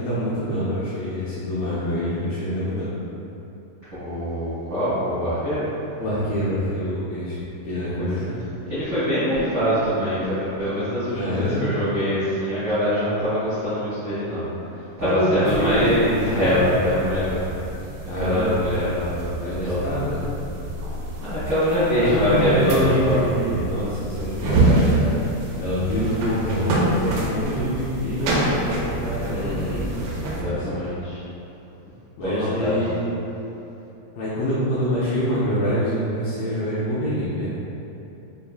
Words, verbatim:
Muito dano, eu achei esse do Margrave, eu achei bem legal. O qual? O arqueiro? O arqueiro, o arqueiro, isso. Que ele é coxo. Ele foi bem nerfado também, foi pelo menos das últimas vezes que É. eu joguei assim, a galera já não tava gostando muito dele não. Tava Tava sendo nerfado. mais Hera, Hera melhor. A galera do Ah, Hera eu gostou mais. testava. Ah, aquela mulher verde lá, que é bem. Nossa, assim, ela viu o e Exatamente. Mas Velocidade. aí, aí quando, eu- quando eu baixei o Marvel Rivals, eu comecei a jogar ele com o Melee, né?